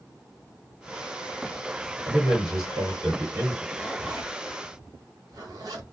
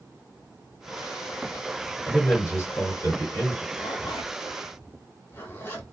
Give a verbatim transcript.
I think that just starts at the edge.